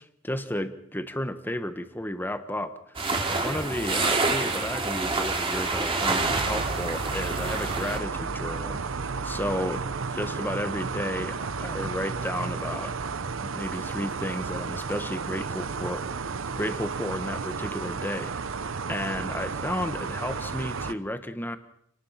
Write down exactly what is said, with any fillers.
just a return of favor before we wrap up. One of the tools that I've been using over the years that I find helpful is I have a gratitude journal. So just about every day I write down about maybe three things that I'm especially grateful for, grateful for in that particular day. And I found it helps me to recognize